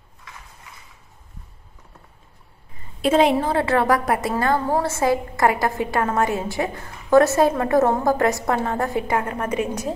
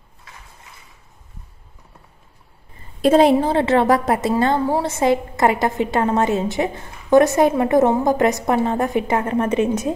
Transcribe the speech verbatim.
இதில் இன்னொரு ட்ராபேக் பார்த்திங்கன்னா மூணு சைட் கரெக்டாக ஃபிட் ஆன மாதிரி இருந்துச்சு. ஒரு சைட் மட்டும் ரொம்ப ப்ரெஸ் பண்ணால் தான் ஃபிட் ஆகிற மாதிரி இருந்துச்சு.